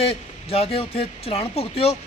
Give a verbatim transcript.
ਜਾ ਕੇ ਉੱਥੇ ਚਲਾਨ ਭੁਗਤਿਓ।